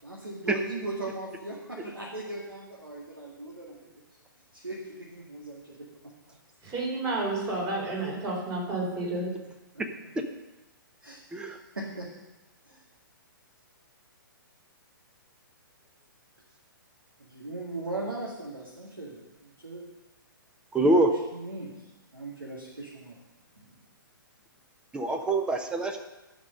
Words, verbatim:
Nasıl gördüğün otomafya? خیلی معروف ساغر انعطاف نپذیره. اون رومار نبستم بستم چرا؟ کدوم؟ نیست همون کلاسیک شما دعا کن بسته نشد